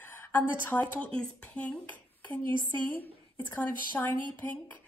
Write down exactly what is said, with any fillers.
And the title is pink. Can you see? It's kind of shiny pink.